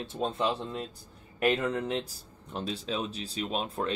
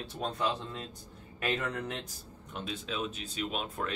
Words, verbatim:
It's one thousand nits, eight hundred nits on this L G C one forty-eight.